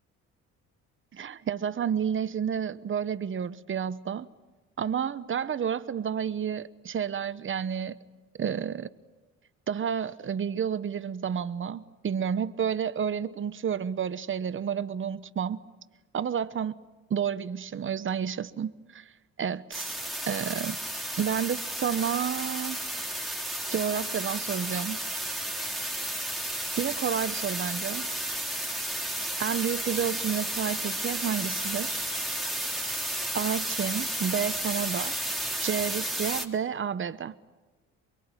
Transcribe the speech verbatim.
Ya zaten Nil Nehri'ni böyle biliyoruz biraz da. Ama galiba coğrafyada daha iyi şeyler yani e, daha bilgi olabilirim zamanla. Bilmiyorum. Hep böyle öğrenip unutuyorum böyle şeyleri. Umarım bunu unutmam. Ama zaten doğru bilmişim. O yüzden yaşasın. Evet. E, ben de sana coğrafyadan soracağım. Yine kolay bir soru bence. En büyük yüz ölçümüne sahip ülke hangisidir? A. Çin, B. Kanada, C. Rusya, D. A B D.